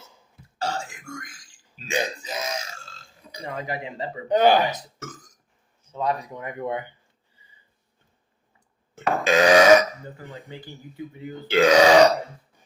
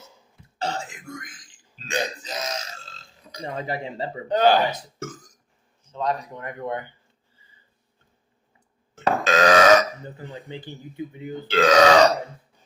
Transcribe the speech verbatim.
I agree. That's uh. No, I goddamn pepper. Saliva's going everywhere. Uh, Nothing like making YouTube videos. Uh,